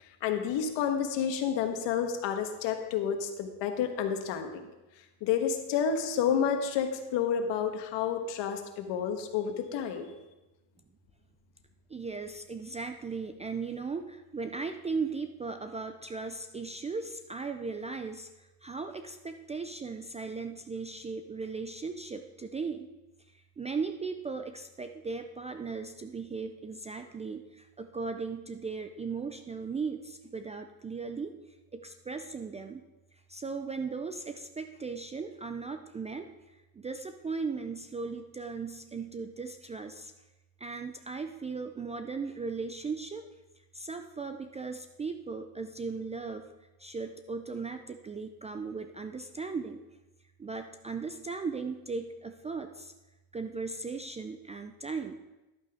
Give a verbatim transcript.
And these conversations themselves are a step towards the better understanding. There is still so much to explore about how trust evolves over the time. Yes, exactly. And you know, when I think deeper about trust issues, I realize how expectations silently shape relationship today. Many people expect their partners to behave exactly according to their emotional needs without clearly expressing them. So, when those expectations are not met, disappointment slowly turns into distrust. And I feel modern relationships suffer because people assume love should automatically come with understanding. But understanding takes efforts, conversation, and time.